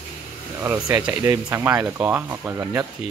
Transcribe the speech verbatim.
Bắt đầu xe chạy đêm sáng mai là có, hoặc là gần nhất thì